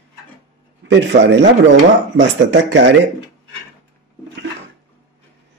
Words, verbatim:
Per fare la prova basta attaccare